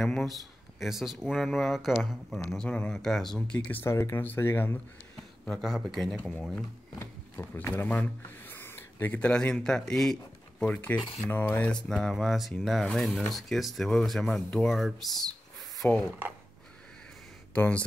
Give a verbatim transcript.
Tenemos, esta es una nueva caja, bueno, no es una nueva caja, es un Kickstarter que nos está llegando, una caja pequeña como ven, por posición de la mano. Le quité la cinta y porque no es nada más y nada menos que este juego se llama Dwarfs Fall. Entonces